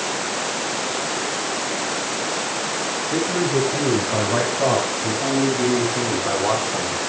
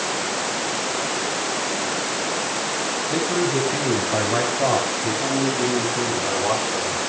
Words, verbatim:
Victories attained by right thought can only be maintained by watchfulness.